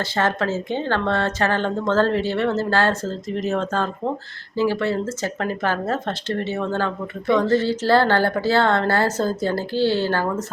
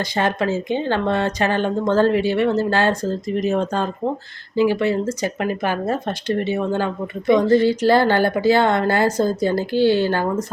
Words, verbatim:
Share பண்ணியிருக்கேன். நம்ம சேனலில் வந்து முதல் வீடியோவே வந்து விநாயகர் சதுர்த்தி வீடியோவாக தான் இருக்கும். நீங்கள் போய் வந்து செக் பண்ணி பாருங்கள். ஃபஸ்ட்டு வீடியோ வந்து நான் போட்டிருப்பேன். வந்து வீட்டில் நல்லபடியாக விநாயகர் சதுர்த்தி அன்னைக்கு நாங்கள் வந்து